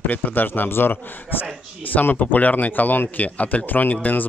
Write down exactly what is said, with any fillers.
Предпродажный обзор. Самые популярные колонки от Electronic Dance